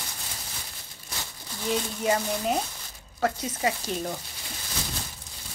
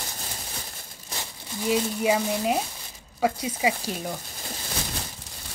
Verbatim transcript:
ये लिया मैंने पच्चीस का किलो।